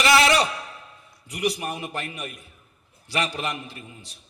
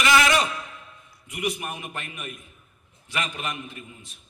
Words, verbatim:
लगाएर जुलुसमा आउन पाइन्न अहिले जहाँ प्रधानमन्त्री हुनुहुन्छ।